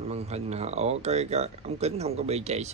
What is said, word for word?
màn hình ở cái, cái ống kính không có bị chạy